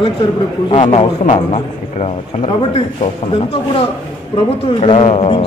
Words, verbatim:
అన్న వస్తున్నా అన్న ఇక్కడ చంద్ర వస్తున్నా ఇక్కడ